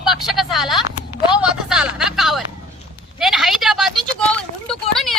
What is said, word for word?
పక్షకశాల గోవధశాల నాకు కావాలి. నేను హైదరాబాద్ నుంచి గోవు ముందు కూడా నేను